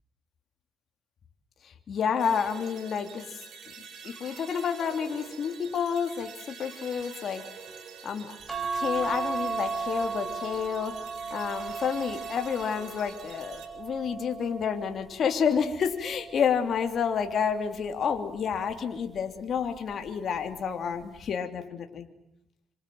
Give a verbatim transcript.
Yeah, I mean, like, s- if we're talking about that, maybe smoothie bowls, like superfoods, like um, kale. I don't really like kale, but kale. Um, suddenly everyone's like uh, really do think they're a nutritionist. Yeah, myself, like I really feel, oh yeah, I can eat this. No, I cannot eat that, and so on. Yeah, definitely.